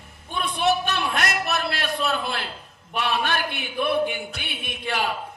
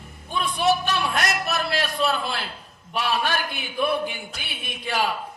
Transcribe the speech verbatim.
पुरुषोत्तम है परमेश्वर होए, बानर की तो गिनती ही क्या।